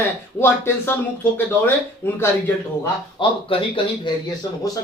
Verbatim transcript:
वह टेंशन मुक्त होकर दौड़े, उनका रिजल्ट होगा। अब कहीं कहीं वेरिएशन हो सकता